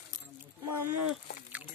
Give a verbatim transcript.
Mama.